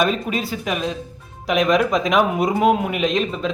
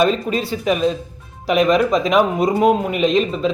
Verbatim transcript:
குடியரசுத் தலைவர் பார்த்தீங்கன்னா முர்மு முன்னிலையில்